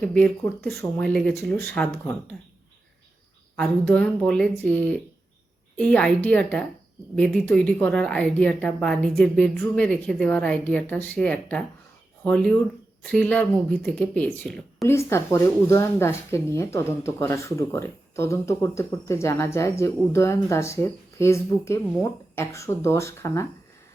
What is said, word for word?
বের করতে সময় লেগেছিল সাত ঘন্টা। আর উদয়ন বলে যে এই আইডিয়াটা, বেদি তৈরি করার আইডিয়াটা বা নিজের বেডরুমে রেখে দেওয়ার আইডিয়াটা সে একটা হলিউড থ্রিলার মুভি থেকে পেয়েছিল। পুলিশ তারপরে উদয়ন দাসকে নিয়ে তদন্ত করা শুরু করে। তদন্ত করতে করতে জানা যায় যে উদয়ন দাসের ফেসবুকে মোট একশো দশ খানা